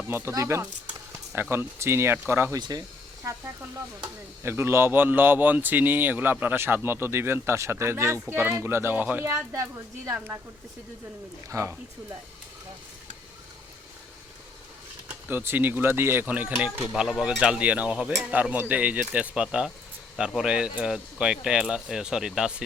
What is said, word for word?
মতো দিবেন। এখন চিনি অ্যাড করা হয়েছে, একটু লবণ লবণ চিনি এগুলো আপনারা স্বাদ মতো দিবেন। তার সাথে যে উপকরণগুলো দেওয়া হয়, হ্যাঁ তো চিনিগুলো দিয়ে এখন এখানে একটু ভালোভাবে জাল দিয়ে নেওয়া হবে। তার মধ্যে এই যে তেজপাতা, তারপরে কয়েকটা এলাচ সরি দারচিনি